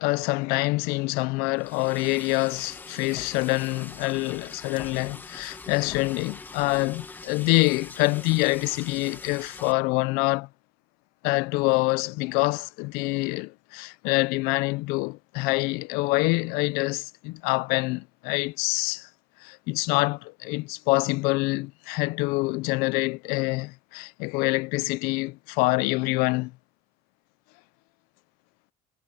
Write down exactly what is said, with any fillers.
Uh, sometimes in summer or areas face sudden uh, sudden land uh, swelling. Uh, they cut the electricity uh, for one or uh, two hours because the uh, demand into high. Why uh, does it happen? It's it's not it's possible uh, to generate uh, eco electricity for everyone.